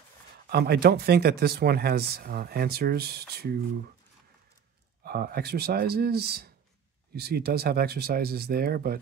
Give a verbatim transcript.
Um, I don't think that this one has uh, answers to uh, exercises. You see it does have exercises there, but